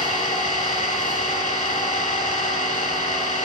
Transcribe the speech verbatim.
(no speech)